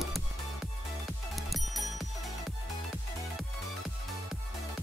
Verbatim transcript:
(no speech)